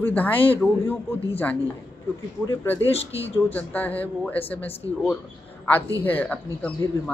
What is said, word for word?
सुविधाएं रोगियों को दी जानी है, क्योंकि पूरे प्रदेश की जो जनता है वो एस एम एस की ओर आती है अपनी गंभीर बीमारी